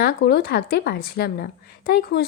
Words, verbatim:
না করেও থাকতে পারছিলাম না, তাই খুঁজ